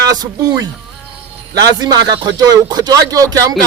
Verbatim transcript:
asubuhi lazima akakojoe. Ukojoaji ukiamka